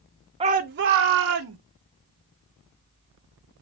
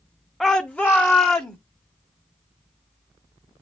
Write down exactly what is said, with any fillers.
Advance!